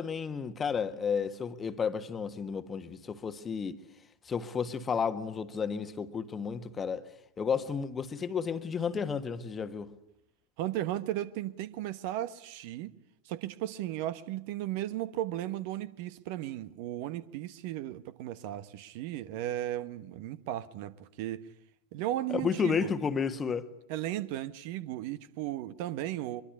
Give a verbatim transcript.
também, cara, é, se eu, eu, a partir não, assim, do meu ponto de vista, se eu fosse, se eu fosse falar alguns outros animes que eu curto muito, cara, eu gosto, mu- gostei, sempre gostei muito de Hunter x Hunter, não sei se você já viu. Hunter x Hunter eu tentei começar a assistir, só que, tipo assim, eu acho que ele tem o mesmo problema do One Piece pra mim. O One Piece, pra começar a assistir, é um, é um parto, né? Porque ele é um É anime muito lento o antigo. começo, né? É lento, é antigo e, tipo, também o,